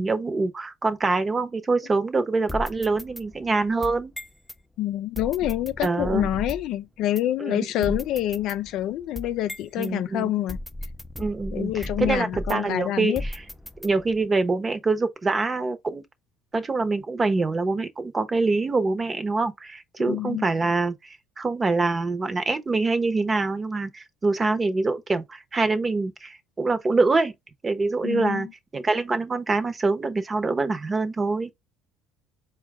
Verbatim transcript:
nghĩa vụ con cái, đúng không? Thì thôi sớm được, bây giờ các bạn lớn thì mình sẽ nhàn hơn. Ừ, đúng rồi, như các cụ ờ. nói ấy, lấy ừ. lấy sớm thì nhàn sớm, bây giờ chị tôi ừ. nhàn không mà. Ừ. Cái thế nên là thực ra là nhiều khi biết. nhiều khi đi về bố mẹ cứ giục giã, cũng nói chung là mình cũng phải hiểu là bố mẹ cũng có cái lý của bố mẹ, đúng không? Chứ ừ. không phải là không phải là gọi là ép mình hay như thế nào, nhưng mà dù sao thì ví dụ kiểu hai đứa mình cũng là phụ nữ ấy, thì ví dụ ừ. như là những cái liên quan đến con cái mà sớm được thì sau đỡ vất vả hơn thôi.